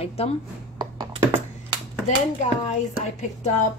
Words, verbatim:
item. Then guys, I picked up